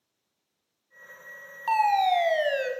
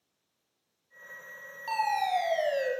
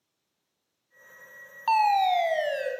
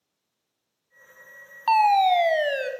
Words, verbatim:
(no speech)